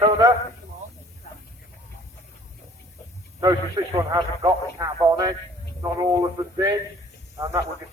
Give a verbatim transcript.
Hilda. Notice this one hasn't got the cap on it. Not all of them did, and that would